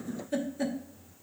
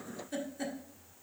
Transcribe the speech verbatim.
(no speech)